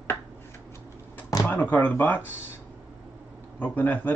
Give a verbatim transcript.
Final card of the box, Oakland Athletics.